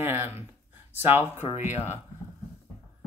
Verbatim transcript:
Japan, South Korea,